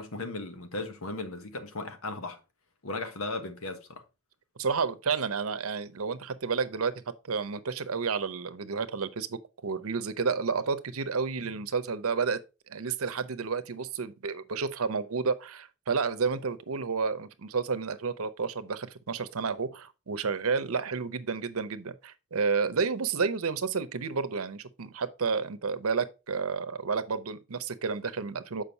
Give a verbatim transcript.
مش مهم المونتاج، مش مهم المزيكا، مش مهم، انا هضحك. ونجح في ده بامتياز بصراحه. بصراحة فعلا انا يعني لو انت خدت بالك دلوقتي حتى منتشر قوي على الفيديوهات على الفيسبوك والريلز كده لقطات كتير قوي للمسلسل ده بدأت يعني لسه لحد دلوقتي بص ب- بشوفها موجودة. فلا زي ما انت بتقول هو مسلسل من ألفين وتلتاشر داخل في اتناشر سنة اهو وشغال، لا حلو جدا جدا جدا. آه زيه بص زيه زي مسلسل الكبير برضو يعني شوف حتى انت بالك آه بالك برضو نفس الكلام داخل من ألفين